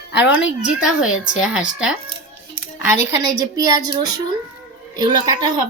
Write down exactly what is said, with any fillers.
আর অনেক জিতা হয়েছে হাঁসটা। আর এখানে যে পেঁয়াজ রসুন এগুলো কাটা হবে।